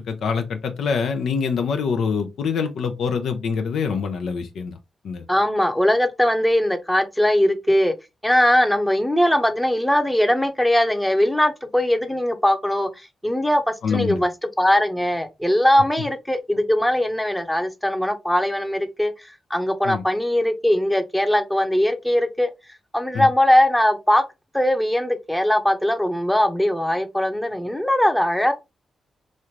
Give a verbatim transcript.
இருக்க காலகட்டத்தில, நீங்க இந்த மாரி ஒரு புரிதலுக்குள்ள போறது அப்படிங்கிறது ரொம்ப நல்ல விஷயம் தான். இந்த இது. ஆமா. உலகத்த வந்து இந்த காட்சிலாம் இருக்கு. ஏன்னா, நம்ம இந்தியால பார்த்தீங்கன்னா, இல்லாத இடமே கிடையாதுங்க. வெளிநாட்டுல போய் எதுக்கு நீங்க பார்க்கணும்? இந்தியா ஃபர்ஸ்ட்டு நீங்க உண்மைதான். ஃபர்ஸ்ட்டு பாருங்க. எல்லாமே ம். இருக்கு. இதுக்கு மேல என்ன வேணும்? ராஜஸ்தான் போனா பாலைவனம் இருக்கு. அங்க போனா ம். பனி இருக்கு. இங்க கேரளாக்கு வந்த இயற்கை இருக்கு. அப்படின்ற ம். போல நான் பார்த்து வியந்து கேரளா பார்த்துலாம் ரொம்ப அப்படியே வாய பொளந்து, "என்னடா அது அழ